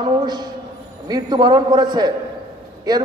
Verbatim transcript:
মানুষ মৃত্যুবরণ করেছে। এর